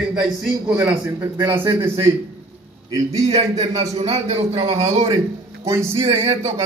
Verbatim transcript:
treinta y cinco de la, de la C T C. El Día Internacional de los Trabajadores coincide en esta ocasión